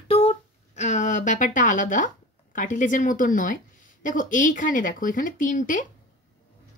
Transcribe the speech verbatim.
একটু ব্যাপারটা আলাদা, কার্টিলেজের মতন নয়। দেখো এইখানে দেখো এখানে তিনটে